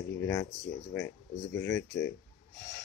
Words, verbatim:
wibracje, złe zgrzyty.